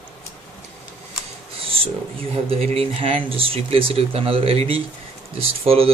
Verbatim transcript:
So you have the L E D in hand, just replace it with another L E D, just follow the